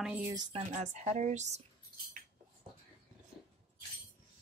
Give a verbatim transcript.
I want to use them as headers.